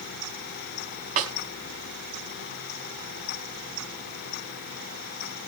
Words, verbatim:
(no speech)